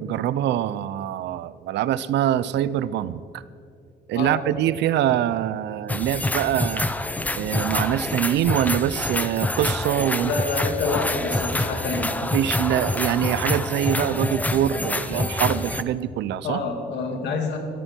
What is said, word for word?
جربها، ألعبها اسمها سايبر بانك. اللعبة دي اه فيها لعب بقى آه، مع ناس تانيين، ولا بس آه، قصة وانت لا لا انت واحد مع اتنين مفيش؟ اه لا يعني حاجات زي بقى جاد اوف وور، اللي هي الحرب، الحاجات دي كلها صح؟ اه اه انت عايز